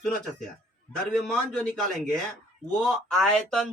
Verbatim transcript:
सुनो अच्छे से, द्रव्यमान जो निकालेंगे वो आयतन